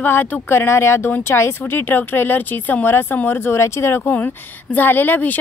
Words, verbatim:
वाहतूक करणाऱ्या दोन चाळीस फुटी ट्रक ट्रेलरची समोरासमोर जोराची धडक होऊन झालेल्या भीषण